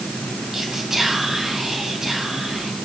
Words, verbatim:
It's time, time.